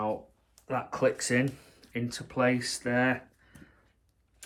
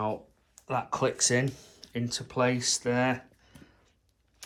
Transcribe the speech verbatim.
Now that clicks in into place there.